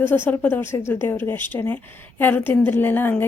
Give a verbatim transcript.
ದಿವಸ ಸ್ವಲ್ಪ ತೋರಿಸಿದ್ದು ದೇವ್ರಿಗೆ ಅಷ್ಟೇ, ಯಾರೂ ತಿಂದಿರಲಿಲ್ಲ. ಹಂಗಾಗಿ